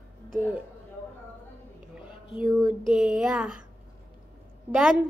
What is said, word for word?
Yudea dan